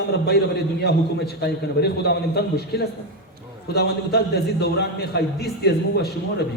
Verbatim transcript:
ربای رب دنیا حکومت چقای کنه برای خداوند امتحان مشکل است. خداوند امتحان در این دوران میخواهد دیستی از مو و شما را